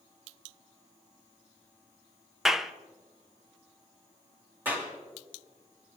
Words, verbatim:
(no speech)